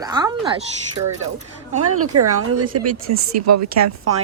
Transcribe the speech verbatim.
I'm not sure though. I'm gonna look around a little bit and see what we can find.